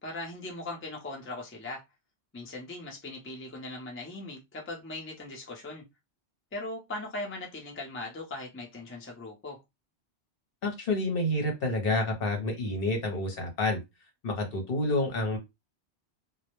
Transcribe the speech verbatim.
para hindi mukhang kinokontra ko sila. Minsan din mas pinipili ko na lang manahimik kapag mainit ang diskusyon. Pero paano kaya manatiling kalmado kahit may tensyon sa grupo? Actually, mahirap talaga kapag mainit ang usapan. Makatutulong ang